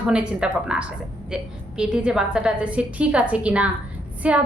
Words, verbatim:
ধরনের চিন্তা ভাবনা আসে যে পেটে যে বাচ্চাটা আছে সে ঠিক আছে কিনা, সে